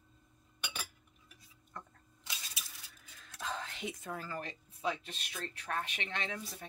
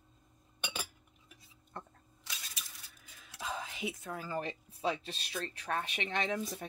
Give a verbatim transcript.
Okay. Oh, I hate throwing away, like, just straight trashing items if I